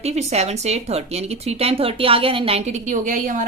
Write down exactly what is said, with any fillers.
फिर सेवन से थर्टी, यानी कि थ्री टाइम थर्टी आ गया, यानी नाइन्टी डिग्री हो गया ये हमारा